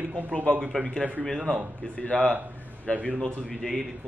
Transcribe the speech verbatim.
Ele comprou o bagulho pra mim que não é firmeza não, porque vocês já, já viram nos outros vídeos aí, ele